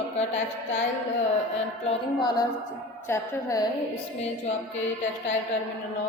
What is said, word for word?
आपका textile and clothing वाला chapter है, इसमें जो आपके टेक्सटाइल टर्मिनोलॉजी